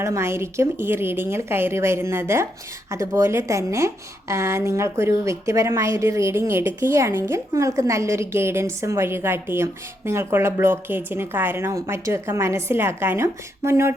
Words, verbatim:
ുമായിരിക്കും ഈ റീഡിങ്ങിൽ കയറി വരുന്നത്. അതുപോലെ തന്നെ നിങ്ങൾക്കൊരു വ്യക്തിപരമായൊരു റീഡിംഗ് എടുക്കുകയാണെങ്കിൽ നിങ്ങൾക്ക് നല്ലൊരു ഗൈഡൻസും വഴികാട്ടിയും നിങ്ങൾക്കുള്ള ബ്ലോക്കേജിന് കാരണവും മറ്റുമൊക്കെ മനസ്സിലാക്കാനും മുന്നോട്ട്